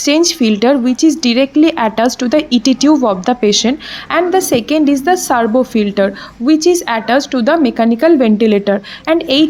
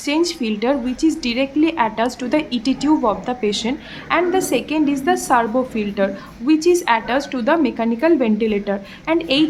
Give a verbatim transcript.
exchange filter which is directly attached to the E T tube of the patient, and the second is the servo filter which is attached to the mechanical ventilator. And এই